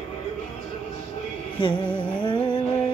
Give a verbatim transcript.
Yeah.